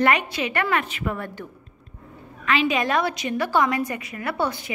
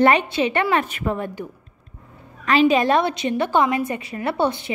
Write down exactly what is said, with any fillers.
Like చేయటం మర్చిపోవద్దు. And ఎలా వచ్చిందో కామెంట్ సెక్షన్లో పోస్ట్ చేయండి.